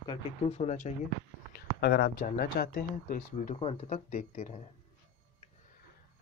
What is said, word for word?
करके क्यों सोना चाहिए? अगर आप जानना चाहते हैं तो इस वीडियो को अंत तक देखते रहें।